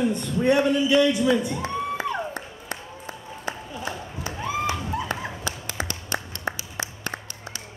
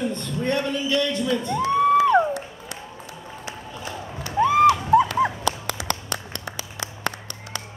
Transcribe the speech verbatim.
We have an engagement.